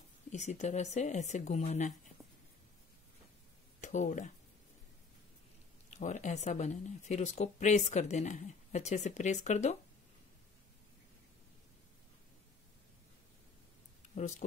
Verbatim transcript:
इसी तरह से ऐसे घुमाना है थोड़ा, और ऐसा बनाना है। फिर उसको प्रेस कर देना है, अच्छे से प्रेस कर दो और उसको